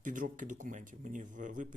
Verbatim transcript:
підробки документів. Мені в виписці